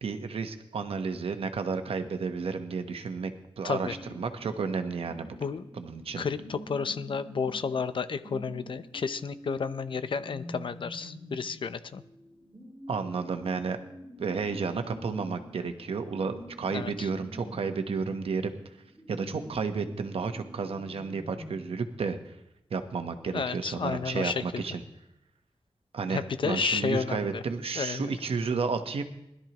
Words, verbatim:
bir risk analizi, ne kadar kaybedebilirim diye düşünmek, Tabii araştırmak çok önemli yani bu, bu bunun için. kripto parasında, borsalarda, ekonomide kesinlikle öğrenmen gereken en temel ders risk yönetimi. Anladım yani, e, heyecana kapılmamak gerekiyor. Ula Evet. kaybediyorum, çok kaybediyorum diyerek ya da çok kaybettim, daha çok kazanacağım diye açgözlülük de yapmamak gerekiyor Evet, sanırım aynen şey o yapmak şekilde. için. Hani Ha bir de ulan şimdi şey yüz önemli. kaybettim, şu Ee, iki yüzü de atayım.